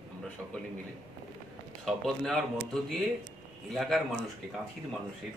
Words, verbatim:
আমরা সকলে মিলে শপথ নেওয়ার মধ্য দিয়ে এলাকার মানুষকে, কাঁথির মানুষের